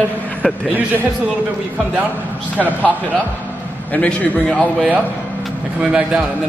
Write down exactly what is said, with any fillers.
And use your hips a little bit when you come down. Just kind of pop it up and make sure you bring it all the way up and coming back down. And then